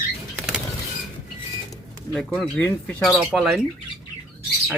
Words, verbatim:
দেখুন green fisher opaline